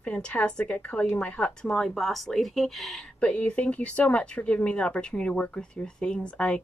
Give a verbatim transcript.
fantastic. I call you my hot tamale boss lady. But you, thank you so much for giving me the opportunity to work with your things. I